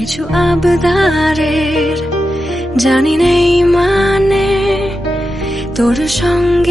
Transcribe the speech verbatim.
কিছু আবদারের জানি নেই মানে তোর সঙ্গে